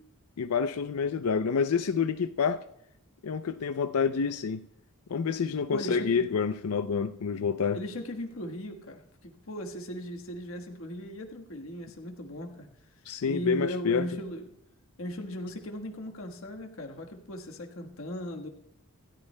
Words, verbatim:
E vários shows do Imagine Dragons, né? Mas esse do Linkin Park é um que eu tenho vontade de ir, sim. Vamos ver se a gente não Pô, consegue ir agora no final do ano, quando eles voltarem. Eles tinham que vir pro Rio, cara. Porque, pô, se, se, eles, se eles viessem pro Rio, ia tranquilinho, ia ser muito bom, cara. Sim, e bem mais é, perto. É um, estilo, é um estilo de música que não tem como cansar, né, cara? Rock, pô, você sai cantando,